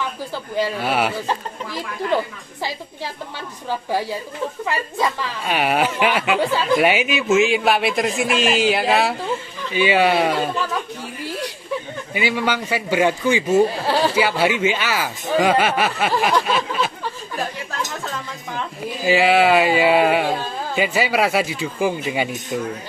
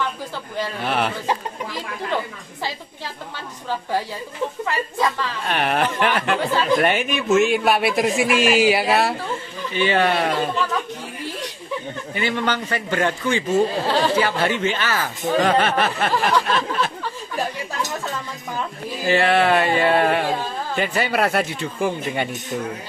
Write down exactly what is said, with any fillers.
Bagus toh Bu El. Ah. Itu loh, saya itu punya teman di Surabaya itu ngefans sama. Ah. Lah ini Bu Iin pamit terus ini ya kan? Iya. Ini memang fan beratku Ibu. Tiap hari W A. Kita mau selamat pagi. Iya, iya. Dan saya merasa didukung dengan itu.